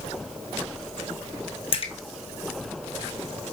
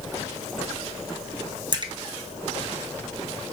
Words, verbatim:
(no speech)